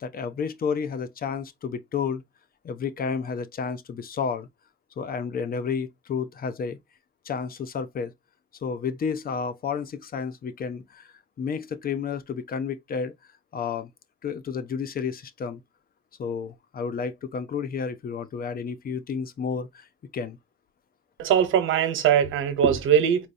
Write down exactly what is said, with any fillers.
that every story has a chance to be told, every crime has a chance to be solved, so and, and every truth has a chance to surface. So with this uh, forensic science, we can make the criminals to be convicted uh, to, to the judiciary system. So I would like to conclude here. If you want to add any few things more, you can. That's all from my end side, and it was really